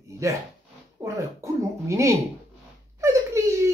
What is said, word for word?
اله ورانا كل مؤمنين. هذاك اللي